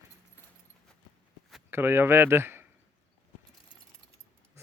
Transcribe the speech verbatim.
краєвиди